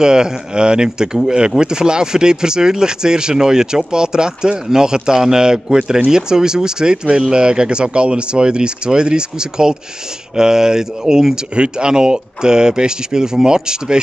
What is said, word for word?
Äh, nimmt einen guten Verlauf für dich persönlich. Zuerst einen neuen Job antreten, nachher dann äh, gut trainiert, so wie es aussieht, weil äh, gegen Sankt Gallen ein zweiunddreißig zweiunddreißig rausgeholt. Äh, und heute auch noch der beste Spieler vom Match, der beste